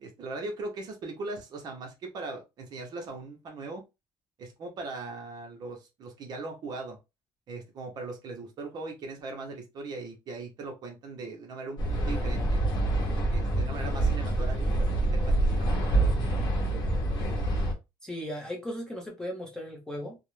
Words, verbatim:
Este, la verdad yo creo que esas películas, o sea, más que para enseñárselas a un fan nuevo, es como para los, los que ya lo han jugado. Este, como para los que les gustó el juego y quieren saber más de la historia y que ahí te lo cuentan de, de una manera un poquito diferente. Este, de una manera más cinematográfica. Sí, hay cosas que no se pueden mostrar en el juego.